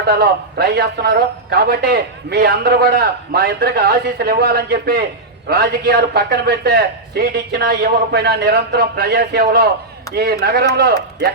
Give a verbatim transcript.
Try చేస్తున్నారు. కాబట్టి మీ అందరూ కూడా మా ఇద్దరికి ఆశీస్సులు ఇవ్వాలని చెప్పి రాజకీయాలు పక్కన పెడితే సీట్ ఇచ్చినా ఇవ్వకపోయినా నిరంతరం ప్రజాసేవలో ఈ నగరంలో